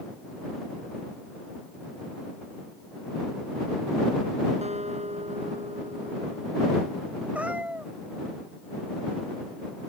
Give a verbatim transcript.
(no speech)